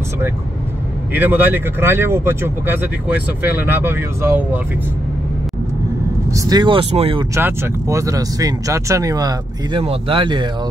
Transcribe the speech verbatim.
sam rekao. Idemo dalje ka Kraljevu pa ću vam pokazati koje sam fele nabavio za ovu Alficu. Stigao smo i u Čačak, pozdrav svim Čačanima, idemo dalje,